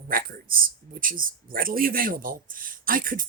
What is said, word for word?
records, which is readily available, I could